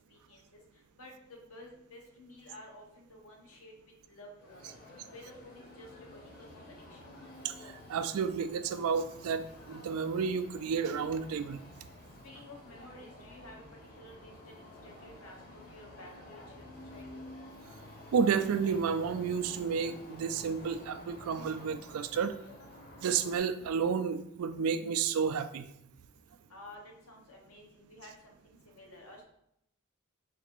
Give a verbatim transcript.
experiences, but the best, best meal are often the ones shared with loved ones, where the food is just a vehicle for connection. Absolutely, it's about that the memory you create around the table. Speaking of memories, do you have a particular dish that instantly transport you back to your chil- childhood? Oh, definitely. My mom used to make this simple apple crumble with custard. The smell alone would make me so happy. Ah, that sounds amazing. We had something similar. A